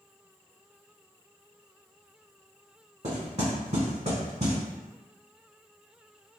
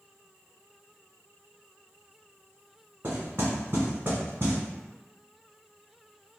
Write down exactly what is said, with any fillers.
(no speech)